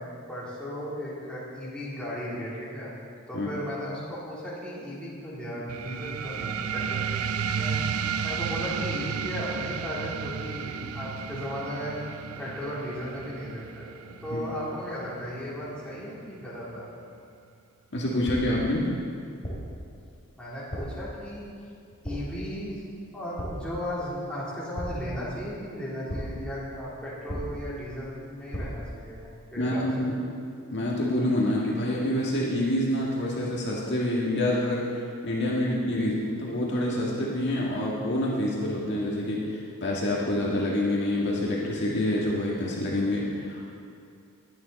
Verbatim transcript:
परसों एक ईवी गाड़ी ली है, ठीक है। तो फिर हम्म। मैंने उसको पूछा कि ईवी क्यों लिया, डीजल क्यों नहीं, पेट्रोल क्यों नहीं। उसने मेरे को बोला कि ईवी के अपने ही फायदे हैं, क्योंकि आज के ज़माने में पेट्रोल और डीजल में भी नहीं चलते। तो हम्म। आपको क्या लगता है, ये बात सही है कि गलत है? ऐसे पूछा क्या आपने? मैंने पूछा कि ईवी और जो आज आज के ज़माने लेना चाहिए कि नहीं लेना चाहिए, या पेट्रोल या डीजल में ही रहना चाहिए आपके मैं हिसाब से। मैं तो बोलूँगा ना कि भाई अभी वैसे ईवीज ना थोड़े से ऐसे सस्ते भी हैं। इंडिया अगर इंडिया में ईवीज तो वो थोड़े सस्ते भी हैं और वो ना फिजिबल होते हैं, जैसे कि पैसे आपको ज़्यादा लगेंगे नहीं, बस इलेक्ट्रिसिटी है जो वही पैसे लगेंगे।